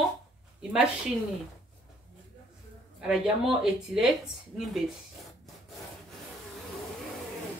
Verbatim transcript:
imashini arajyamo etirete n'imbere